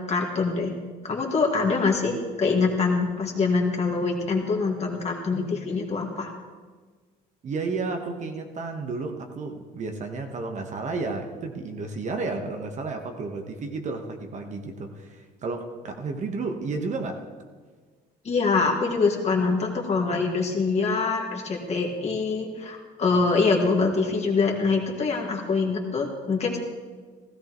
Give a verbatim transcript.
kartun deh. Kamu tuh ada nggak sih keingetan pas zaman kalau weekend tuh nonton kartun di T V-nya tuh apa? Iya iya aku keingetan dulu aku biasanya kalau nggak salah ya itu di Indosiar ya kalau nggak salah ya, apa Global T V gitu loh pagi-pagi gitu. Kalau Kak Febri dulu iya juga nggak? Iya, aku juga suka nonton tuh kalau nggak Indosiar, R C T I, eh iya Global T V juga. Nah itu tuh yang aku inget tuh mungkin